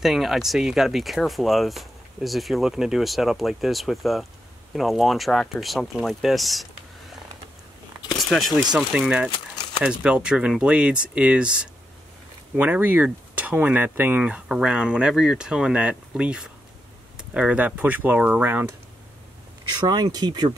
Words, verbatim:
thing I'd say you got to be careful of is if you're looking to do a setup like this with a, you know, a lawn tractor or something like this, especially something that has belt-driven blades, is whenever you're towing that thing around, whenever you're towing that leaf or that push blower around, try and keep your